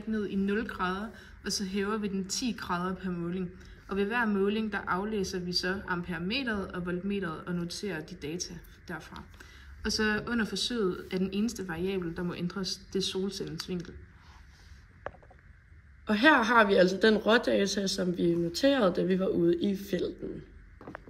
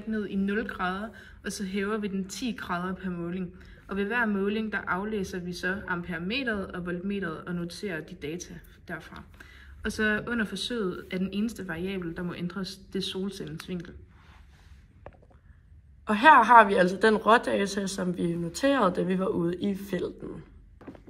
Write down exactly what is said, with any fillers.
ned i nul grader, og så hæver vi den ti grader per måling. Og ved hver måling, der aflæser vi så amperemeteret og voltmeteret og noterer de data derfra. Og så under forsøget er den eneste variabel, der må ændres, det er solcellens vinkel. Og her har vi altså den rådata, som vi noterede, da vi var ude i felten.